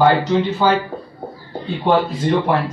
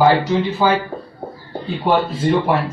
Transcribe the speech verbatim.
five twenty-five equal zero point